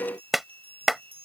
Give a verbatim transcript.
(no speech)